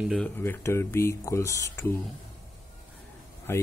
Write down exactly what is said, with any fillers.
and vector b equals to